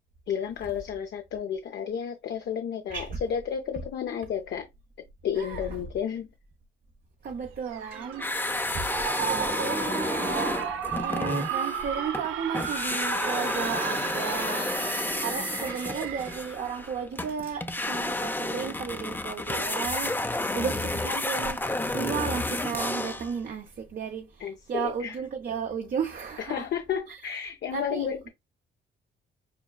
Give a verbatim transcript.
bilang kalau salah satu hobi Kak Alia traveling nih Kak. Sudah traveling kemana aja Kak? Di Indo mungkin? Kebetulan traveling tuh aku masih di keluarga karena sebenarnya dari orang tua juga traveling pada di keluarga. Jadi keluarga yang kita datengin asik dari asik. Jawa ujung ke Jawa ujung. Yang paling